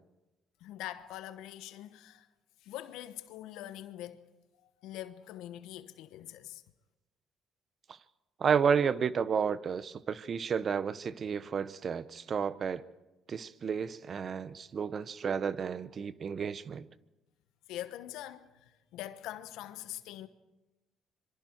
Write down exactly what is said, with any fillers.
That collaboration would bridge school learning with lived community experiences. I worry a bit about uh, superficial diversity efforts that stop at displays and slogans rather than deep engagement. Fair concern, depth comes from sustained